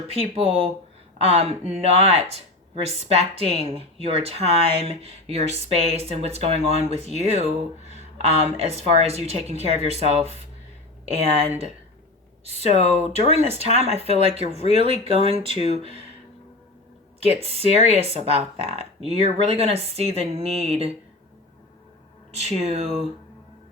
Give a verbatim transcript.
people um, not respecting your time, your space, and what's going on with you um, as far as you taking care of yourself. And so during this time, I feel like you're really going to get serious about that. You're really going to see the need to